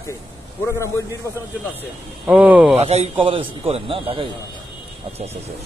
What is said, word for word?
পুরোগ্রাম ওই নির্বাচনের জন্য আছে। ও ঢাকায় কভারেজ করেন না? ঢাকায়। আচ্ছা আচ্ছা আচ্ছা।